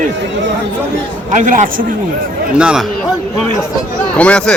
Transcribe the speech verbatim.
না না কমে আছে